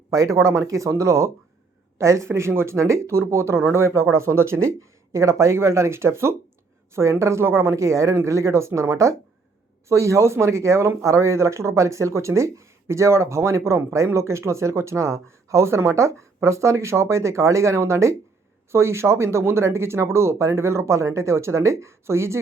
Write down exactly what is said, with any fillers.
బయట కూడా మనకి సందులో టైల్స్ ఫినిషింగ్ వచ్చిందండి. తూర్పు ఉత్తరం రెండు వైపులా కూడా సందు వచ్చింది. ఇక్కడ పైకి వెళ్ళడానికి స్టెప్స్. సో ఎంట్రన్స్లో కూడా మనకి ఐరన్ గ్రిల్ గేట్ వస్తుందన్నమాట. సో ఈ హౌస్ మనకి కేవలం అరవై ఐదు లక్షల రూపాయలకి సేల్కి వచ్చింది. విజయవాడ భవానీపురం ప్రైమ్ లొకేషన్లో సేల్కి వచ్చిన హౌస్ అనమాట. ప్రస్తుతానికి షాప్ అయితే ఖాళీగానే ఉందండి. సో ఈ షాప్ ఇంతకుముందు రెంట్కి ఇచ్చినప్పుడు పన్నెండు వేల రూపాయల రెంట్ అయితే వచ్చేదండి. So easy